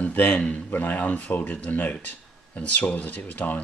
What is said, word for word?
And then, when I unfolded the note and saw that it was Darwin